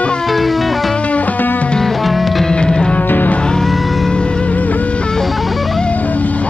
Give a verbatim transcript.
(no speech)